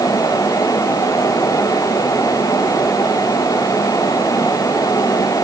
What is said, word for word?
(no speech)